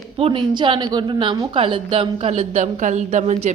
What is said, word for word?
ఎప్పుడు నుంచో అనుకుంటున్నాము కలుద్దాం కలుద్దాం కలుద్దాం అని చెప్పి